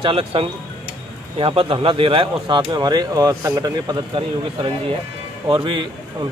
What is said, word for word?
चालक संघ यहाँ पर धरना दे रहा है और साथ में हमारे संगठन के पदाधिकारी योगी सरन जी हैं और भी